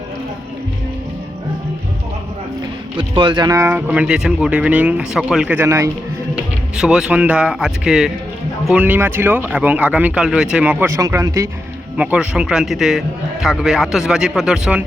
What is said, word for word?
উৎপল জানা কমেন্ট দিয়েছেন good evening, সকলকে জানাই শুভ সন্ধ্যা। আজকে পূর্ণিমা ছিল এবং আগামীকাল রয়েছে মকর সংক্রান্তি। মকর সংক্রান্তিতে থাকবে আতশবাজির প্রদর্শন।